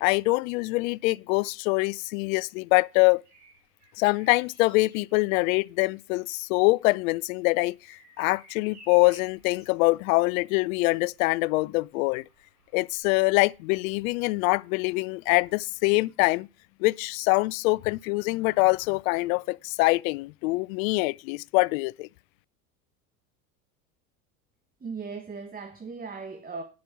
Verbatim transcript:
I don't usually take ghost stories seriously, but uh, sometimes the way people narrate them feels so convincing that I actually pause and think about how little we understand about the world. It's uh, like believing and not believing at the same time, which sounds so confusing but also kind of exciting to me at least. What do you think? Yes, yes. Actually, I uh,